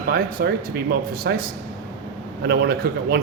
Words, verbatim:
by, sorry, to be more precise. And I want to cook at one